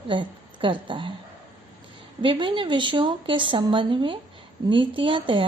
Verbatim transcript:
रह करता है। विभिन्न विषयों के संबंध में नीतियाँ तैयार